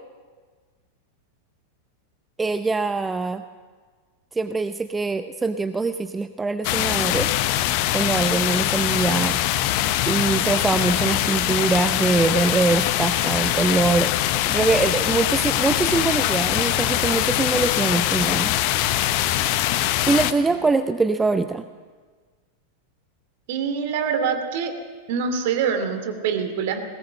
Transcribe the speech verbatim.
Ella siempre dice que son tiempos difíciles para los diseñadores, cuando algo no les salía y se basaba mucho en las pinturas de, de alrededor de su casa, el color. Creo que eh, mucho, si- mucha simbología, un mensaje con mucha simbología en este tema. ¿Y la tuya, cuál es tu peli favorita? Y la verdad que no soy de ver muchas películas.